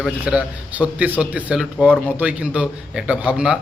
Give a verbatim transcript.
সেটা সত্যি সত্যি স্যালুট পাওয়ার মতোই কিন্তু একটা ভাবনা।